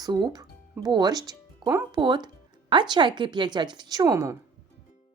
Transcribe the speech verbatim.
суп, борщ, компот. А чай кип'ятять в чому?